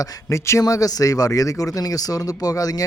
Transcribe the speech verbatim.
நிச்சயமாக செய்வார். எது குறித்து நீங்கள் சோர்ந்து போகாதீங்க.